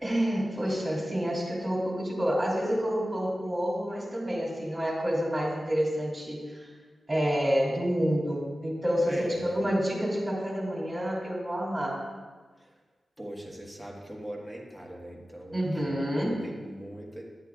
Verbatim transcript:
É, poxa, assim, acho que eu tô um pouco de boa. Às vezes eu como pão com ovo, mas também, assim, não é a coisa mais interessante, é, do mundo. Então, se você tiver alguma dica de café da manhã, eu vou amar. Poxa, você sabe que eu moro na Itália, né? Então aqui não tem Uhum. muita